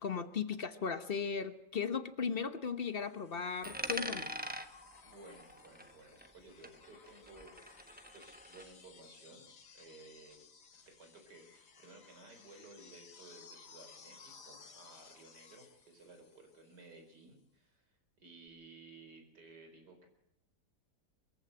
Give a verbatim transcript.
como típicas por hacer? ¿Qué es lo que primero que tengo que llegar a probar? Cuéntame. Bueno, bueno, bueno. Oye, yo, yo tengo pues, buena información. Eh, te cuento que, primero que nada, hay vuelo directo desde Ciudad de México a Río Negro, que es el aeropuerto en Medellín. Y te digo que